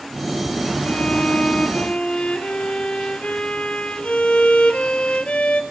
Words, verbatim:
(no speech)